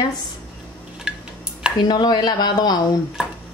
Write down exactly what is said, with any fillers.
y no lo he lavado aún.